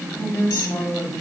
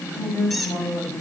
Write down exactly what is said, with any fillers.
How do you follow